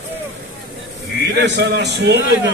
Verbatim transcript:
Ide sada slobodno.